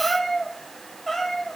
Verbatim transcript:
(no speech)